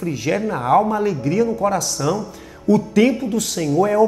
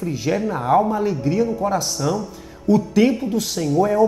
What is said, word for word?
refrigério na alma, alegria no coração. O tempo do Senhor é